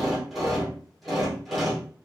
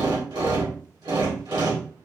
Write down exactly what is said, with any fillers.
(no speech)